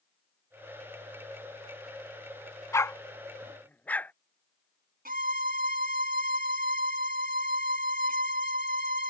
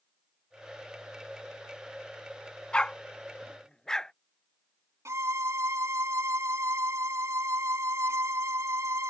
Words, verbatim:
(no speech)